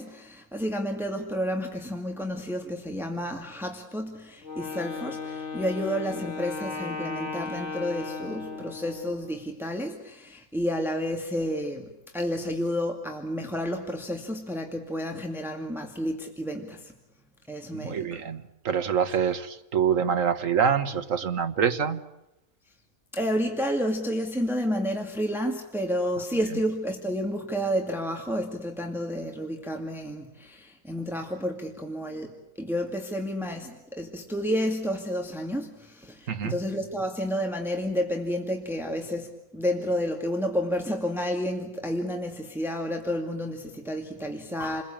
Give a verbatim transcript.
básicamente dos programas que son muy conocidos que se llama HubSpot y Salesforce. Yo ayudo a las empresas a implementar dentro de sus procesos digitales y a la vez eh, les ayudo a mejorar los procesos para que puedan generar más leads y ventas. Eso me Muy dedico. Bien. ¿Pero eso lo haces tú de manera freelance o estás en una empresa? Eh, ahorita lo estoy haciendo de manera freelance, pero sí estoy, estoy en búsqueda de trabajo. Estoy tratando de reubicarme en, en un trabajo porque como el, yo empecé mi maestría, estudié esto hace dos años, uh-huh. entonces lo estaba haciendo de manera independiente, que a veces dentro de lo que uno conversa con alguien hay una necesidad. Ahora todo el mundo necesita digitalizar,